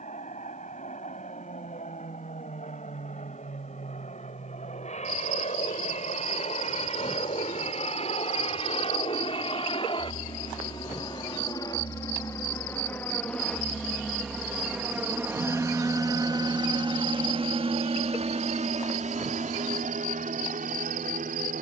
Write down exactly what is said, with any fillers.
(no speech)